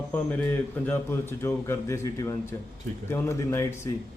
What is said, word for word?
ਆਪਾਂ ਮੇਰੇ ਪੰਜਾਬ ਪੁਲਿਸ ਚ ਜੋਬ ਕਰਦੇ ਸੀ ਟੀ वन ਚ, ਤੇ ਉਹਨਾਂ ਦੀ ਨਾਈਟ ਸੀ।